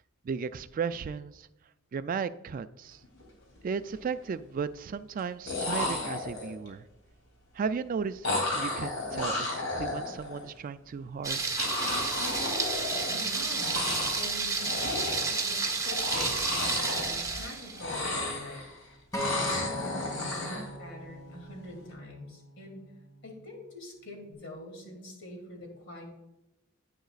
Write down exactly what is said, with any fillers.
Big expressions, dramatic cuts. It's effective but sometimes tiring as a viewer. Have you noticed how you can tell instantly when someone is trying too hard?